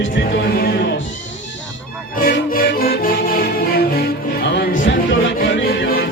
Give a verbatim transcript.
Distrito de Morelos.